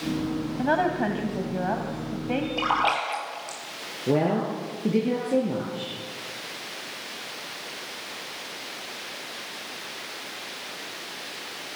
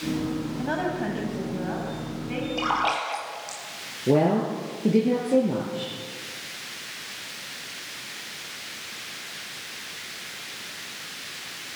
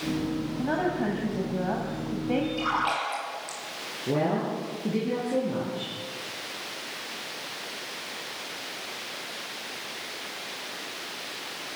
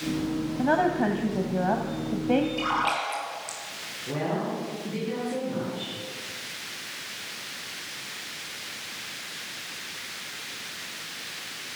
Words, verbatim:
In other countries of Europe, they... Well, he did not say much.